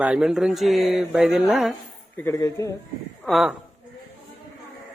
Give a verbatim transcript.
రాజమండ్రి నుంచి బయలుదేరినా ఇక్కడికైతే